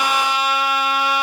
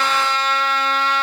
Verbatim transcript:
(no speech)